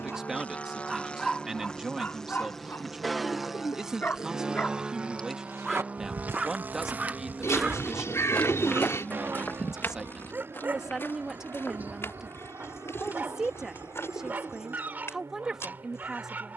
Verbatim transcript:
expounded, sententious, and enjoying himself hugely, isn't possible in a human relation. Now, one doesn't need the transmission of no intense excitement. Leah suddenly went to the window and looked up. "Oh, Lisita!" she exclaimed. "How wonderful!" in the passageway.